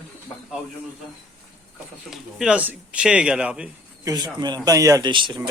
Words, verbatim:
Bak avucumuzda kafası burada oldu. Biraz şeye gel abi. Gözükmeyelim. Tamam. Ben yer değiştireyim.